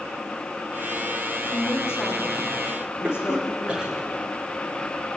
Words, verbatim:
Muito chato.